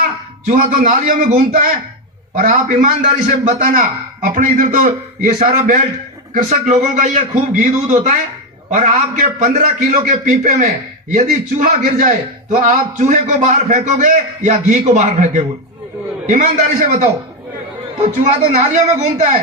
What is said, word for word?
चूहा तो नालियों में घूमता है। और आप ईमानदारी से बताना, अपने इधर तो ये सारा बेल्ट कृषक लोगों का ये खूब घी दूध होता है, और आपके पंद्रह किलो के पीपे में यदि चूहा गिर जाए तो आप चूहे को बाहर फेंकोगे या घी को बाहर फेंकोगे? ईमानदारी से बताओ। तो चूहा तो नालियों में घूमता है।